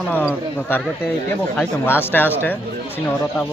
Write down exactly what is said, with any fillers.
target te itia bo khai tong last aste sinoro ta